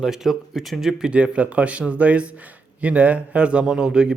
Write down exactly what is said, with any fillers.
Arkadaşlar üçüncü P D F ile karşınızdayız. Yine her zaman olduğu gibi